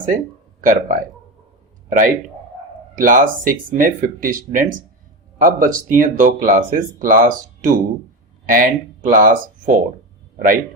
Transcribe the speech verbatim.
से कर पाए। राइट, क्लास सिक्स में फिफ्टी स्टूडेंट्स। अब बचती हैं दो classes, class to and class four. Right,